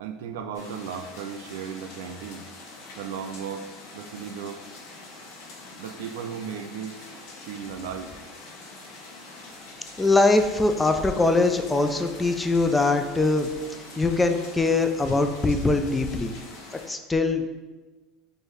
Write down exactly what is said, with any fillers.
And think about the laughter we shared in the canteen, the long walks, the silly jokes, the people who made me feel alive. Life after college also teach you that uh, you can care about people deeply but still